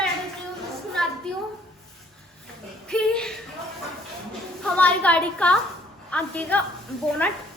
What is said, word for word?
सुनाती हूँ कि हमारी गाड़ी का आगे का बोनट